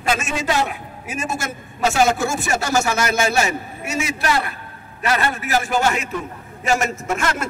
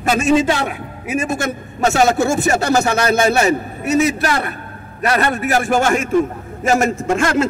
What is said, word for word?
Dan ini darah, ini bukan masalah korupsi atau masalah lain-lain. Ini darah, dan harus digarisbawahi itu yang berhak